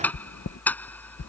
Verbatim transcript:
(no speech)